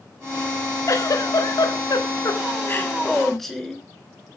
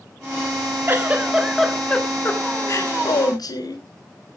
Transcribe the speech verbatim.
Oh, gee.